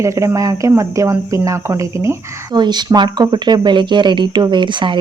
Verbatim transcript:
ಕೆಳಗಡೆ ಮ್ಯಾಗೆ ಮಧ್ಯ ಒಂದು ಪಿನ್ ಹಾಕೊಂಡಿದ್ದೀನಿ. ಸೊ ಇಷ್ಟು ಮಾಡ್ಕೊಬಿಟ್ರೆ ಬೆಳಿಗ್ಗೆ ರೆಡಿ ಟು ವೇರ್ ಸ್ಯಾರಿ